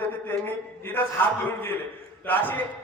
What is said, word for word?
त्यांनी इथंच हात धुवून गेले. तर असे